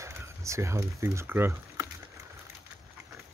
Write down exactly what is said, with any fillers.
see how the things grow.